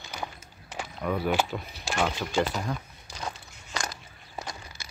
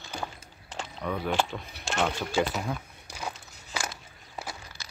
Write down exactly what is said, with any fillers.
और दोस्तों आप सब कैसे हैं?